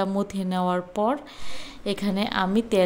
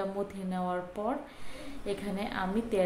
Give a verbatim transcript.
মথে নেওয়ার পর এখানে আমি তেল